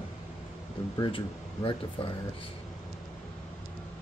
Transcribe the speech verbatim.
the bridge rectifiers.